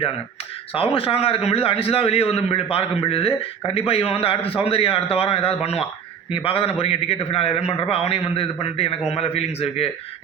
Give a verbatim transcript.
So அவங்க ஸ்ட்ராங்காக இருக்கும் பொழுது அனிஷ் தான் வெளியே வந்து பார்க்கும் பொழுது கண்டிப்பாக இவன் வந்து அடுத்த சௌந்தர்யா அடுத்த வாரம் ஏதாவது பண்ணுவான். நீங்கள் பார்க்க தானே போகிறீங்க, டிக்கெட் ஃபினால் ரன் பண்ணுறப்ப அவனையும் வந்து இது பண்ணிட்டு எனக்கு உன் மேலே ஃபீலிங்ஸ் இருக்குது